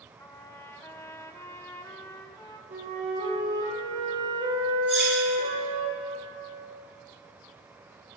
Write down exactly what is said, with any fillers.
(no speech)